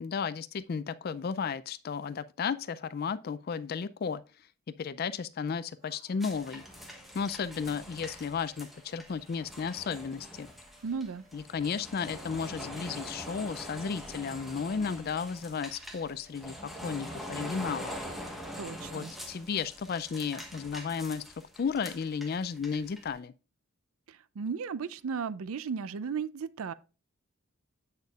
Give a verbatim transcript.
Да, действительно, такое бывает, что адаптация формата уходит далеко, и передача становится почти новой. Но особенно если важно подчеркнуть местные особенности. Ну да. И, конечно, это может сблизить шоу со зрителем, но иногда вызывает споры среди поклонников оригинала. Вот Точно. тебе что важнее, узнаваемая структура или неожиданные детали? Мне обычно ближе неожиданные детали.